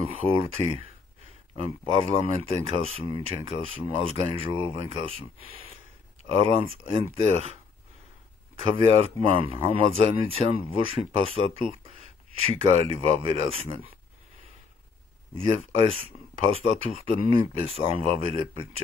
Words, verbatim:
խորհրդի պարլամենտ ենք ասում, ինչ ենք ասում, ազգային ժողով ենք ասում, առանց այնտեղ քվեարկման, համաձայնության ոչ մի փաստաթուղթ չի կարելի վավերացնել։ Եվ այս փաստաթուղթը նույնպես անվավեր է